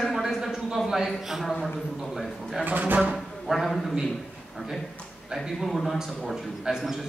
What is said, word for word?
what is the truth of life? I'm not talking about the truth of life, okay? I'm talking about what happened to me, okay? Like people would not support you as much as